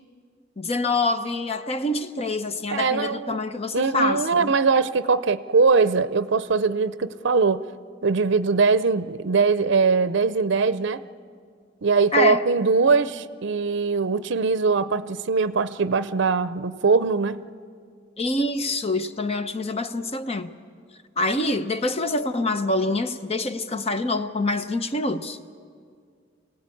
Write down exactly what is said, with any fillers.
dezenove até vinte e três, assim, a É, depender do não, tamanho que você uhum, faça. é, mas eu acho que qualquer coisa eu posso fazer do jeito que tu falou. Eu divido dez em dez, é, dez em dez, né? E aí coloco É, em duas e utilizo a parte de cima e a parte de baixo da, do forno, né? isso, isso também otimiza bastante seu tempo. Aí, depois que você formar as bolinhas, deixa descansar de novo por mais vinte minutos.